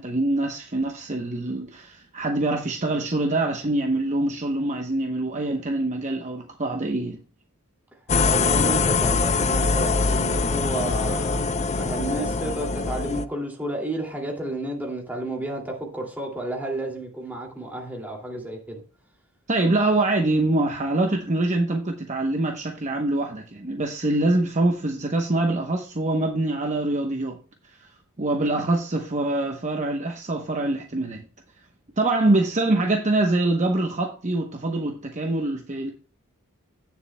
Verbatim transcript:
محتاجين ناس في نفس ال... حد بيعرف يشتغل الشغل ده علشان يعمل لهم الشغل اللي هم عايزين يعملوه ايا كان المجال او القطاع ده ايه. الناس تقدر تتعلمه بكل سهولة، ايه الحاجات اللي نقدر نتعلمه بيها؟ تاخد كورسات ولا هل لازم يكون معاك مؤهل او حاجة زي كده؟ طيب لا، هو عادي حالات التكنولوجيا انت ممكن تتعلمها بشكل عام لوحدك يعني، بس اللي لازم تفهمه في الذكاء الصناعي بالاخص هو مبني على رياضيات، وبالاخص في فرع الاحصاء وفرع الاحتمالات. طبعا بتستخدم حاجات تانية زي الجبر الخطي والتفاضل والتكامل في